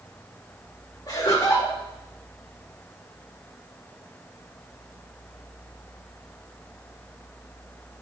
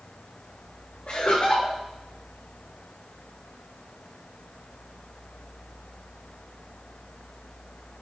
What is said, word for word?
(no speech)